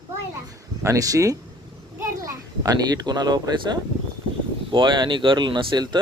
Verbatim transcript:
आणि शी आणि इट कोणाला वापरायचं? बॉय आणि गर्ल नसेल तर